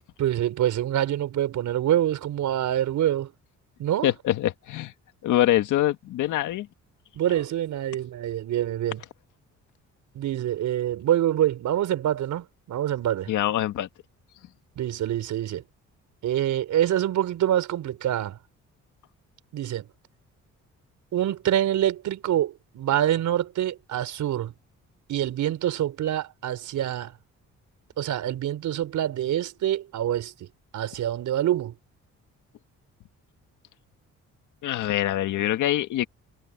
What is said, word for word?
Pues, eh, pues un gallo no puede poner huevos, ¿cómo va a haber huevos? ¿No? Por eso, de nadie. Por eso de nadie, nadie. Bien, bien, bien. Dice, eh, voy, voy, voy. Vamos a empate, ¿no? Vamos a empate. Digamos empate. Listo, listo, dice. Eh, esa es un poquito más complicada. Dice, un tren eléctrico va de norte a sur y el viento sopla hacia, o sea, el viento sopla de este a oeste. ¿Hacia dónde va el humo? A ver, a ver, yo creo que ahí, yo